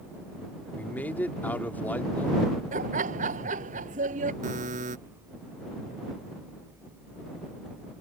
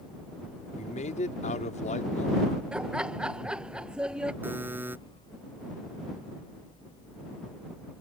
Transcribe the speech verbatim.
We made it out of life. So you